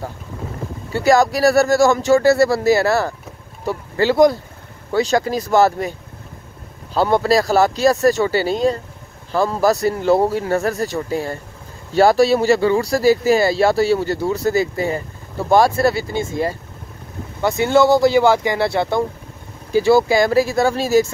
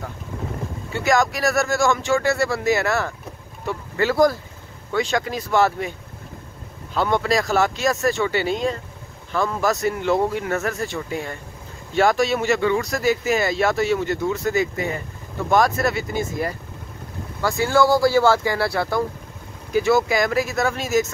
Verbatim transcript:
क्योंकि आपकी नज़र में तो हम छोटे से बंदे हैं ना, तो बिल्कुल कोई शक नहीं इस बात में, हम अपने अखलाकियत से छोटे नहीं हैं, हम बस इन लोगों की नज़र से छोटे हैं। या तो ये मुझे गरूर से देखते हैं या तो ये मुझे दूर से देखते हैं। तो बात सिर्फ इतनी सी है। बस इन लोगों को ये बात कहना चाहता हूँ कि जो कैमरे की तरफ नहीं देख